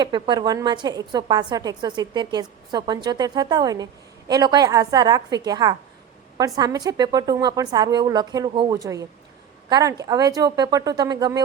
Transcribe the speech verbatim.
Paper વનમાં છે એકસો પાસઠ એકસો સિત્તેર કે એકસો પંચોતેર થતા હોય ને એ લોકોએ આશા રાખવી કે હા પણ સામે છે પેપર ટુમાં પણ સારું એવું લખેલું હોવું જોઈએ. કારણ કે હવે જો પેપર ટુ તમે ગમે